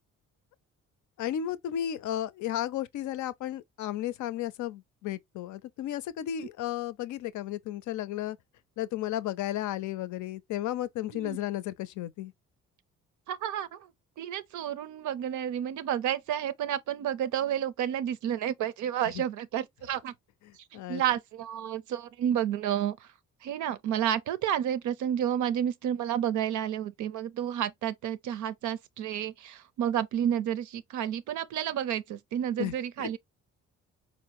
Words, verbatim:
आणि मग तुम्ही अ, ह्या गोष्टी झाल्या आपण आमने-सामने असं भेटतो. आता तुम्ही असं कधी हं, अ, बघितलंय का म्हणजे तुमच्या लग्नाला तुम्हाला बघायला आले वगैरे, तेव्हा मग तुमची हं. नजरानजर कशी होती? तिने चोरून बघणारी म्हणजे बघायचं आहे, पण आपण बघत आहोत हे लोकांना दिसलं नाही पाहिजे बा अशा प्रकारचं. अ, लाजणं, चोरून बघणं, हे ना मला आठवते आजही प्रसंग जेव्हा माझे मिस्टर मला बघायला आले होते. मग तो हातात चहाचा स्ट्रे, मग आपली नजर अशी खाली पण आपल्याला बघायचं असते. नजर जरी खाली